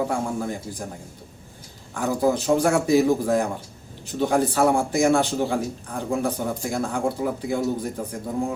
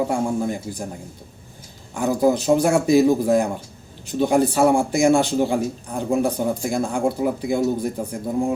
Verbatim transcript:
কথা আমার নামে এক লিচার না কিন্তু আরও তো সব জায়গাতে লোক যায় আমার শুধু খালি সালামার থেকে না শুধু খালি আর গন্ডাছড়ার থেকে না আগরতলার থেকেও লোক যেতেছে ধর্মগড়